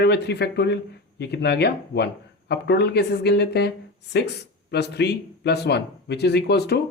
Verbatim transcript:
Three factorial, ये कितना आ गया वन। अब टोटल केसेस गिन लेते हैं, six plus three plus one which is equals to